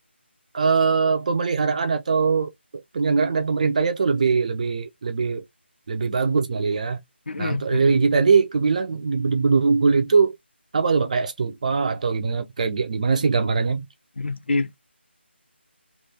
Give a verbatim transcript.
Eee, pemeliharaan atau penyelenggaraan dari pemerintahnya tuh lebih lebih lebih lebih bagus kali ya. Nah, Mhm. untuk religi tadi kubilang di di Bedugul itu apa tuh, Kak, kayak stupa atau gimana? Kayak gi gimana sih gambarannya? Mhm, it